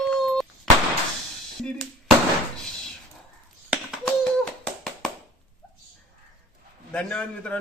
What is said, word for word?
धन्यवाद मित्रांनो.